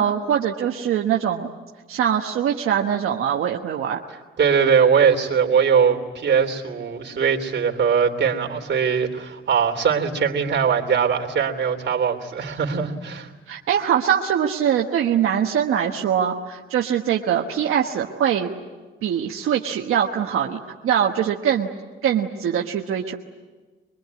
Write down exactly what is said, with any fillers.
呃，或者就是那种像 Switch 啊那种啊，我也会玩。对对对，我也是，我有 P S 五、Switch 和电脑，所以啊、算是全平台玩家吧，虽然没有 Xbox。哎，好像是不是对于男生来说，就是这个 P S 会比 Switch 要更好一，要就是更更值得去追求？